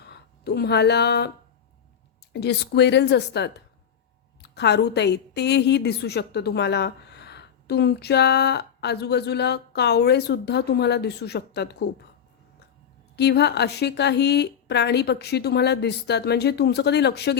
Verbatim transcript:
तुम्हाला जे स्क्वेरल्स असतात खारुताई तेही दिसू शकतं तुम्हाला. तुमच्या आजूबाजूला कावळेसुद्धा तुम्हाला दिसू शकतात खूप, किंवा असे काही प्राणी पक्षी तुम्हाला दिसतात. म्हणजे तुमचं कधी लक्ष